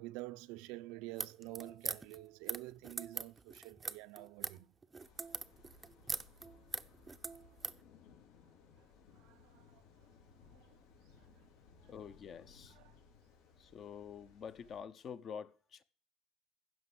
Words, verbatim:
Without social medias, no one can live. Everything is on social media nowadays. Oh, yes. So, but it also brought ch-